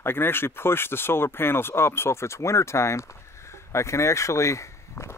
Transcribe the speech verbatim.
I can actually push the solar panels up, so if it's wintertime, I can actually